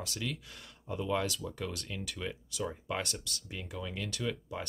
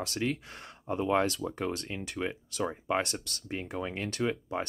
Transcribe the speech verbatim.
Otherwise, what goes into it, sorry, biceps being going into it, biceps